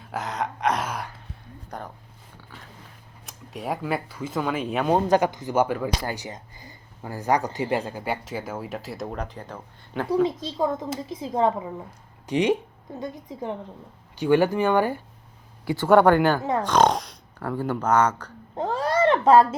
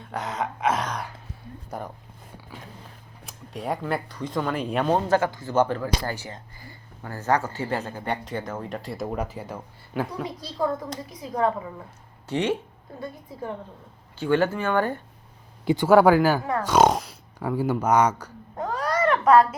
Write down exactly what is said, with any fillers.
দাঁড়াও, ব্যাগ ম্যাগ থুইছো মানে এমন জায়গা থুইছো বাপের বাড়ি চাইছে, মানে জায়গা থুয়ে দেওয়া জায়গা ব্যাগ থুয়ে দাও, ওইটা থুয়ে দাও, ওটা থুয়ে দাও। না তুমি কি করো? তুমি তো কিছুই করা পারো না। কি তুমি তো কিছুই করা পারো না? কি কইলা তুমি আমারে? কিছু করা পারি না? না, আমি কিন্তু বাঘ। আরে বাঘ।